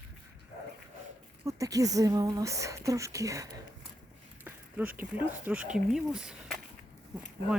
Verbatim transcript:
От такі зими у нас. Трошки, трошки плюс, трошки мінус.